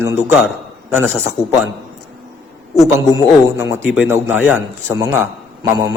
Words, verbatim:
ng lugar na nasasakupan upang bumuo ng matibay na ugnayan sa mga mamamayan.